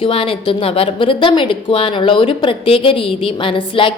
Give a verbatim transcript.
ക്കുവാനെത്തുന്നവർ വ്രതമെടുക്കുവാനുള്ള ഒരു പ്രത്യേക രീതി മനസ്സിലാക്കി